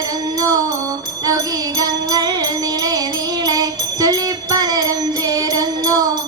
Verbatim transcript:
ലൗകികങ്ങൾ നീളെ നീളെ ചൊല്ലിപ്പലരും ചേരുന്നു